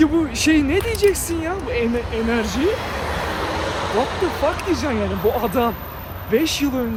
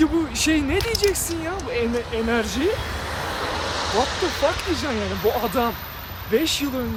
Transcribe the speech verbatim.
Bu şey ne diyeceksin ya bu enerji? What the fuck diyeceksin yani bu adam beş yıl önce